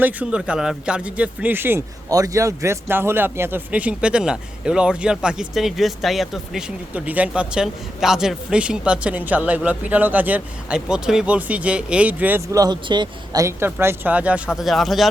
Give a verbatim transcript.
অনেক সুন্দর কালার। আর কাজের যে ফিনিশিং, অরিজিনাল ড্রেস না হলে আপনি এত ফিনিশিং পেতেন না। এগুলো অরিজিনাল পাকিস্তানি ড্রেস, তাই এত ফিনিশিংযুক্ত ডিজাইন পাচ্ছেন, কাজের ফিনিশিং পাচ্ছেন ইনশাল্লাহ। এগুলো পিটানো কাজের। আমি প্রথমেই বলছি যে এই ড্রেসগুলো হচ্ছে এক একটার প্রাইস ছয় হাজার, সাত হাজার, আট হাজার।